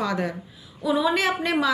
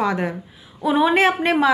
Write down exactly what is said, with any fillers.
father. उन्होंने अपने